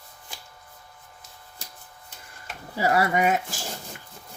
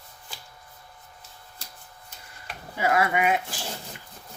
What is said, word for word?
There are that.